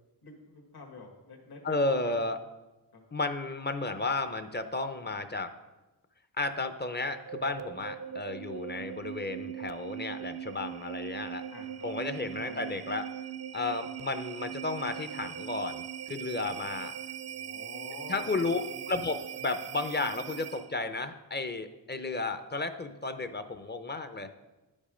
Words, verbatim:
นึกนึกภาพไม่ออกในในเออครับมันมันเหมือนว่ามันจะต้องมาจากอ่ะตรงตรงเนี้ยคือบ้านผมอ่ะเอออยู่ในบริเวณแถวเนี่ยแหลมฉบังอะไรเงี้ยละอ่าครับผมก็จะเห็นมาตั้งแต่เด็กแล้วเออมันมันจะต้องมาที่ถังก่อนขึ้นเรือมาอ๋ถ้าอคุณรู้ระบบแบบบางอย่างแล้วคุณจะตกใจนะไอไอเรือตอนแรกตอนเด็กอะผมงงมากเลย